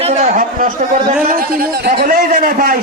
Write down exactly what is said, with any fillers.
হাত নষ্ট করবেন না, সকলেই যেন পায়।